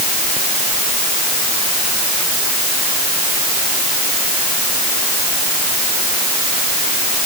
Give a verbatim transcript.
(no speech)